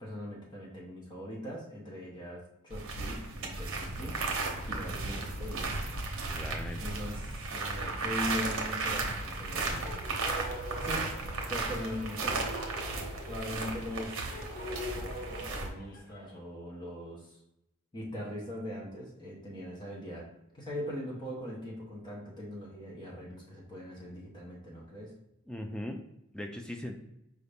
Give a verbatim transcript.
personalmente también tengo mis favoritas, entre ellas Chorchi y Chorchi y las o los guitarristas de antes eh, tenían esa habilidad que se ha ido perdiendo un poco con el tiempo, con tanta tecnología y arreglos que se pueden hacer digitalmente, ¿no crees? Ujú. De hecho, sí, se,